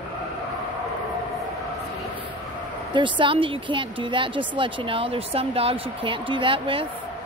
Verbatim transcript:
There's some that you can't do that, just to let you know. There's some dogs you can't do that with.